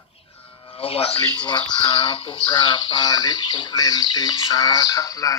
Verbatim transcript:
วะลิวะหาปุราปาลิปุเรนติสาคะลัง